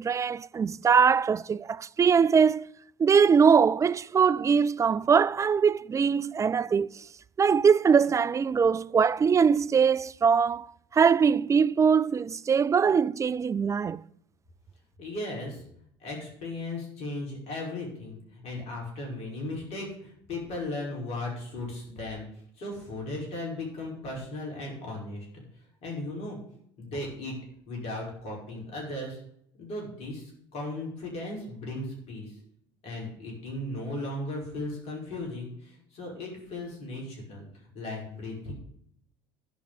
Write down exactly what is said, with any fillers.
trends and start trusting experiences. They know which food gives comfort and which brings energy. Like this understanding grows quietly and stays strong, helping people feel stable in changing life. Yes, experience change everything, and after many mistakes, people learn what suits them. So food style become personal and honest, and you know they eat without copying others. Though this confidence brings peace, and eating no longer feels confusing, so it feels natural, like breathing.